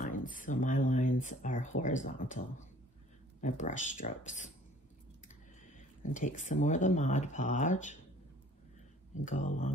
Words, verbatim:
lines. So my lines are horizontal, my brush strokes. And take some more of the Mod Podge and go along